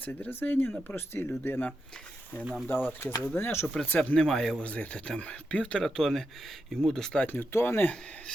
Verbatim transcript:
дрезині на простій. Людина нам дала таке завдання, що прицеп не має возити там півтора тони, йому достатньо тони.